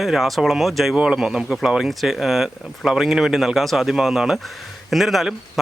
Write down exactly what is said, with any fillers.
രാസവളമോ ജൈവവളമോ നമുക്ക് ഫ്ലവറിങ് ഫ്ലവറിങ്ങിന് വേണ്ടി നൽകാൻ സാധ്യമാകുന്നതാണ്. എന്നിരുന്നാലും